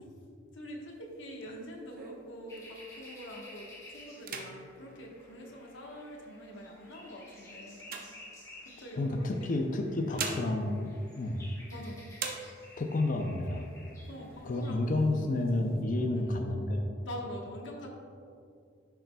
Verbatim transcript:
둘이 특히 연습도 그렇고 그 박구랑 그 친구들이랑 그렇게 그래서 싸울 장면이 많이 안 나온 것 같은데. 그러니까 특히 특히 박구랑 응. 맞아. 태권도 하는 거야. 어, 그 안경 쓴 애는 이해는 갔는데. 나도 나도 안경